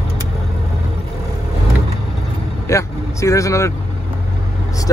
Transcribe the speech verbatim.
Yeah, see, there's another